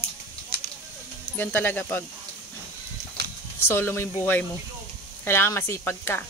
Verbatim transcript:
Ganun talaga pag solo mo yung buhay mo. Kailangan masipag ka.